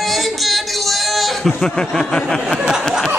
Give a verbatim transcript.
Hey, Candyland!